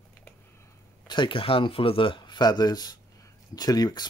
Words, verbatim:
take a handful of the feathers until you expect